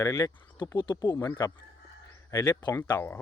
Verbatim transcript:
เล็กๆตุปุตุปุเหมือนกับไอเล็บของเต่า